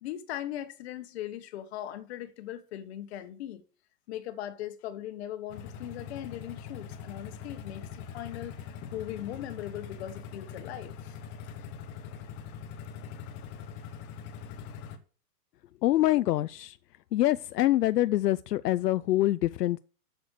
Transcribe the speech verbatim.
These tiny accidents really show how unpredictable filming can be. Makeup artists probably never want to sneeze again during shoots, and honestly, it makes the final movie more memorable because it feels alive. Oh my gosh. Yes, and weather disaster as a whole different